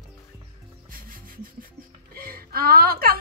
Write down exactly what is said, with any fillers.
Oh, come